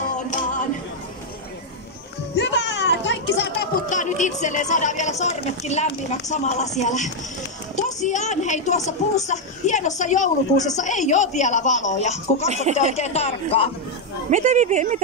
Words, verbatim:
Vaan. Hyvä! Kaikki saa taputtaa nyt itselleen, saadaan vielä sormetkin lämpimäksi samalla siellä. Tosiaan, hei, tuossa puussa hienossa joulukuusessa ei ole vielä valoja, kun katsotte oikein tarkkaan. Mitä, mitä?